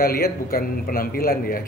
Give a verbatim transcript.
Kita lihat bukan penampilan ya,